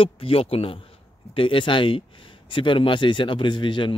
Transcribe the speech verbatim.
yëpp yokku na te instant yi supermarché yi seen approvisionnement